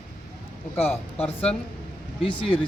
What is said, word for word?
ఒక person BC